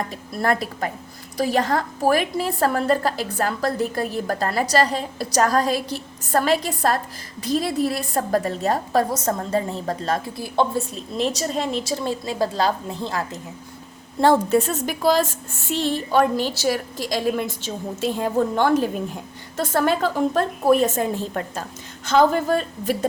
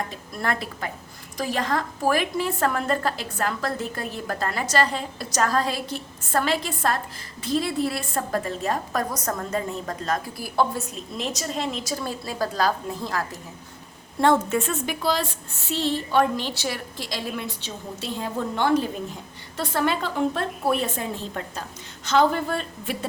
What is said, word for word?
नाटक पाई। तो यहाँ पोएट ने समंदर का एग्जाम्पल देकर ये बताना चाहे चाहा है कि समय के साथ धीरे धीरे सब बदल गया, पर वो समंदर नहीं बदला, क्योंकि ऑब्वियसली नेचर है, नेचर में इतने बदलाव नहीं आते हैं। नाउ दिस इज़ बिकॉज सी और नेचर के एलिमेंट्स जो होते हैं वो नॉन लिविंग हैं, तो समय का उन पर कोई असर नहीं पड़ता। However with the